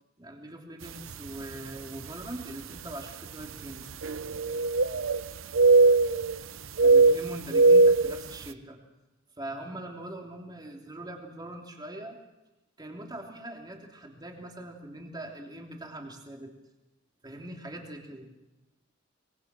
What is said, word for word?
يعني ليج اوف ليجندز وفالورانت الاثنين تبع شركه رايت جيمز، الاثنين مندرجين تحت نفس الشركه. فهم لما بداوا ان هم يظهروا لعبه فالورانت شويه، كان المتعه فيها ان هي تتحداك مثلا في ان انت الايم بتاعها مش ثابت، فاهمني؟ حاجات زي كده.